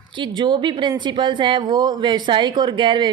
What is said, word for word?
कि जो भी प्रिंसिपल्स हैं वो व्यावसायिक और गैर